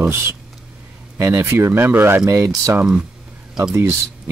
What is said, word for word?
And if you remember, I made some of these